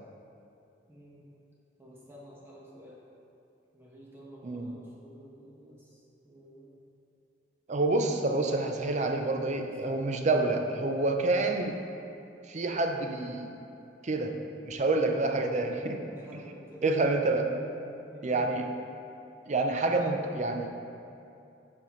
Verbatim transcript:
مم. طب استنى أسألك سؤال. مفيش ضلمة في مم. الأوضة مش موجودة في الناس. هو بص، طب بص انا هسهلها عليك برضه. ايه هو مش دولة، هو كان في حد بي كده، مش هقول لك بقى حاجة تاني. حد بيطير. افهم انت بقى. مين؟ يعني يعني حاجة منط... يعني